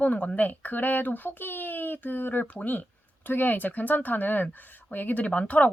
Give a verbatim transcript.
맛보는 건데 그래도 후기들을 보니 되게 이제 괜찮다는 얘기들이 많더라고요.